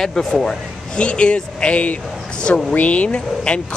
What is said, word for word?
Before, he is a serene and